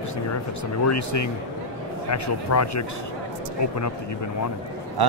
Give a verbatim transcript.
Your efforts. I mean, where are you seeing actual projects open up that you've been wanting?